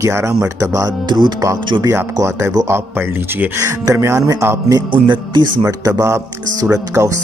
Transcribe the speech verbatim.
ग्यारह मरतबा दुरूद पाक जो भी आपको आता है वो आप पढ़ लीजिए। दरमियान में आपने उनतीस मरतबा सूरत का